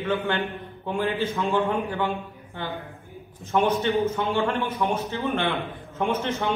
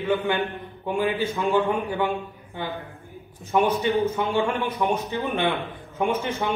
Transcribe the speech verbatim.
Development, community সংগঠন এবং সমষ্টি সংগঠন এবং সমষ্টি উন্নয়ন। সমষ্টি